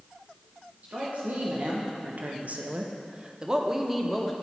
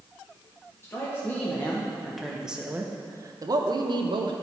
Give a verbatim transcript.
Strikes me, ma'am, returned the sailor, that what we need most